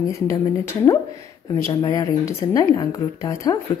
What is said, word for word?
እንደምንችል ነው በመጀመሪያ ሬንጅ ስናይ ላንድ ግሩፕ ዳታ